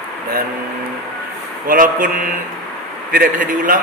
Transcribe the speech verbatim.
Dan walaupun tidak bisa diulang,